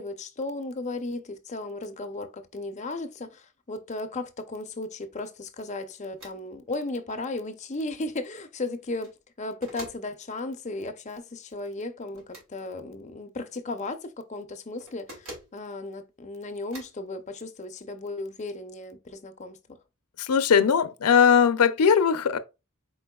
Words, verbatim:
что он говорит, и в целом разговор как-то не вяжется. Вот э, как в таком случае просто сказать э, там, ой, мне пора и уйти, или все-таки пытаться дать шансы и общаться с человеком, и как-то м, практиковаться в каком-то смысле э, на, нем, чтобы почувствовать себя более увереннее при знакомствах. Слушай, ну, э, во-первых,